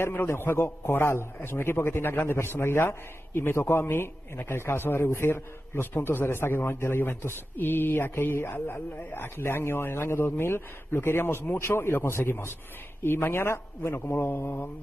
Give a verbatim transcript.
términos de un juego coral. Es un equipo que tiene una grande personalidad y me tocó a mí, en aquel caso, reducir los puntos de destaque de la Juventus. Y aquel, aquel año, en el año dos mil lo queríamos mucho y lo conseguimos. Y mañana, bueno, como lo